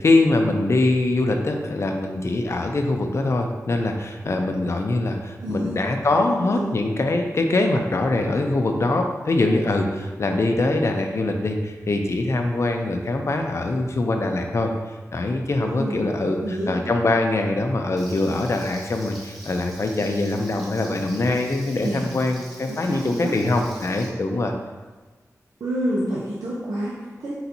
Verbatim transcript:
Khi mà mình đi du lịch á, là mình chỉ ở cái khu vực đó thôi, nên là, ờ, mình, gọi như là, mình đã có hết những cái cái kế hoạch rõ ràng ở cái khu vực đó. Ví dụ như, ừ, là đi tới Đà Lạt du lịch đi, thì chỉ tham quan rồi khám phá ở xung quanh Đà Lạt thôi, đấy, chứ hông có, kiểu là, ừ, ờ, trong ba ngày đó mà, ừ, vừa ở Đà Lạt xong rồi, ờ, lại phải chạy về Lâm Đồng hay là về Đồng Nai để để tham quan, khám phá những chỗ khác thì hông. Đấy, đúng rồi. Ừm, vậy thì tốt quá. Thế